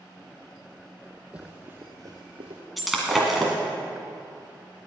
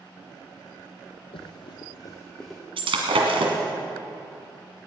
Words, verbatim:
(no speech)